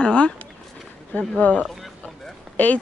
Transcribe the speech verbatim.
এই